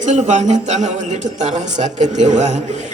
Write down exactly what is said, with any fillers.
ಚಲ್ ಬಾನೆ ತಾನ ಒಂದಿಟ್ಟು ತರಾಸ ಆಕತ್ಯವ